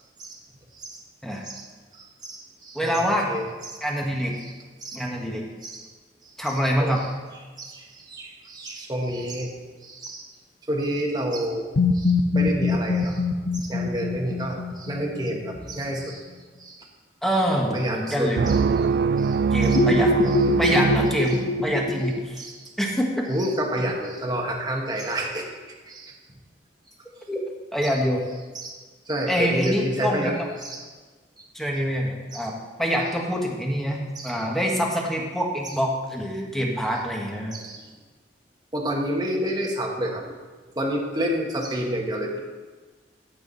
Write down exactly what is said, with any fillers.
เวลาว่างงานอดิเรกงานอดิเรกทำอะไรบ้างครับช่วงนี้ช่วงนี้เราไม่ได้มีอะไรครับงานเงินไม่มีก็นั่งเล่นเกมครับง่ายสุดเออประหยัดกันเลยเกมประหยัดประหยัดนะเกมประหยัดจริงๆอู้ก็ประหยัดตลอดหักห้ามใจได้ประหยัดอยู่ใช่ไอ้นี่ก็ประหยัดช่วยนี้ไม่ได้อ่าประหยัดก็พูดถึงไอ้นี่นะอ่าได้ซับสคริปต์พวก Xbox หรือเกมพาร์ทอะไรอย่างเงี้ยโอ้ตอนนี้ไม่ไม่ได้ซับเลยครับตอนนี้เล่นสตรีมอย่างเดียวเลย